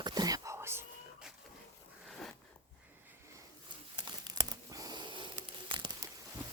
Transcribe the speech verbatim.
Так треба ось.